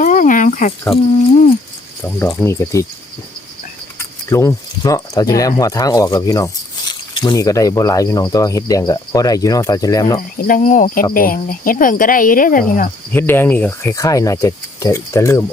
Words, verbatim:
งามค่ะครับสองดอกนี่กะทิลงเนาะตาจิแลมหัวทางออกกับพี่น้องมื้อนี้ก็ได้บ่หลายพี่น้องแต่ว่าเฮ็ดแดงก็พอได้อยู่เนาะตาจิแลมเนาะเฮ็ดละโง่เฮ็ดแดงเลยเฮ็ดเพิ่งก็ได้อยู่เด้อจ้ะพี่น้องเฮ็ดแดงนี่ก็คล้ายๆน่าจะจะจะเริ่ม